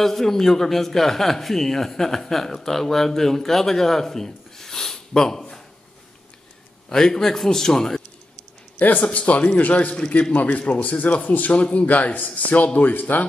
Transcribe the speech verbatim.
Sumiu com as minhas garrafinhas. Eu estava guardando cada garrafinha. Bom, aí como é que funciona? Essa pistolinha eu já expliquei uma vez para vocês, ela funciona com gás, C O dois, tá?